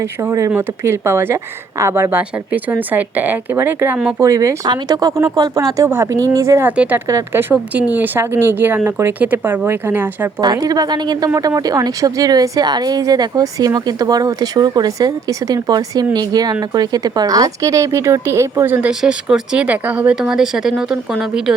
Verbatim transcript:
শহরের মতো ফিল পাওয়া যায়। আবার বাসার পেছন সাইডটা একেবারে গ্রাম্য পরিবেশ। আমি তো কখনো কল্পনাতেও ভাবিনি নিজের হাতে টাটকা টাটকা সবজি নিয়ে শাক নিয়ে গিয়ে রান্না করে খেতে পারবো এখানে আসার পর। আদির বাগানে কিন্তু মোটামুটি অনেক সবজি রয়েছে। আর এই যে দেখো সিমও কিন্তু বড় হতে শুরু করেছে, কিছুদিন পর সিম নিয়ে গিয়ে রান্না করে খেতে পারবো। আজকের এই ভিডিওটি এই পর্যন্ত শেষ করছি। দেখা হবে তোমাদের সাথে নতুন কোনো ভিডিও।